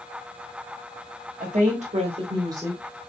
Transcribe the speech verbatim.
A faint breath of music